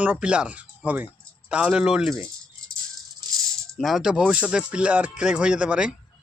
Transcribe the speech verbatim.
পনেরো পিলার হবে, তাহলে লোড নেবে, নাহলে তো ভবিষ্যতে পিলার ক্র্যাক হয়ে যেতে পারে।